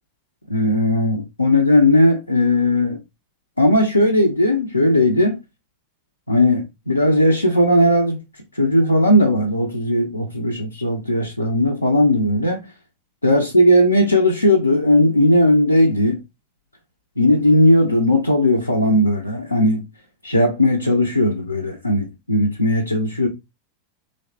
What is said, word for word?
Ee, O nedenle e, ama şöyleydi, şöyleydi. Hani biraz yaşı falan herhalde ç- çocuğu falan da vardı. otuz yedi, otuz beş, otuz altı yaşlarında falandı böyle. Derste gelmeye çalışıyordu. Ön- yine öndeydi. Yine dinliyordu, not alıyor falan böyle. Hani şey yapmaya çalışıyordu böyle. Hani yürütmeye çalışıyordu.